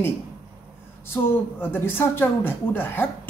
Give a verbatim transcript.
So uh, the researcher would, would have